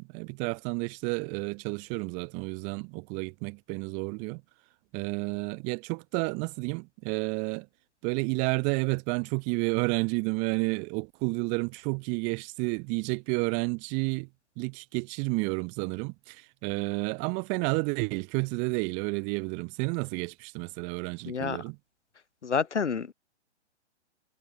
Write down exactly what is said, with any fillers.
E, Bir taraftan da işte e, çalışıyorum zaten. O yüzden okula gitmek beni zorluyor. E, Ya çok da nasıl diyeyim? E, böyle ileride evet ben çok iyi bir öğrenciydim ve hani okul yıllarım çok iyi geçti diyecek bir öğrencilik geçirmiyorum sanırım. E, Ama fena da değil, kötü de değil öyle diyebilirim. Senin nasıl geçmişti mesela öğrencilik Ya yılların? zaten